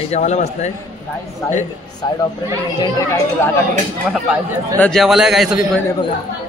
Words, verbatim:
जेवायला बसलाय side side operator agent आहे काय जागा तुम्हाला पाहिजे तर जेवायला गायचं मी पहिले बघा